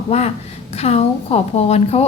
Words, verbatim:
ว่าเขาขอพรเขา